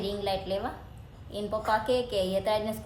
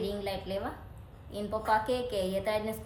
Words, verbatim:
Ring light લેવા. એને પપ્પા કહે કે એ તારને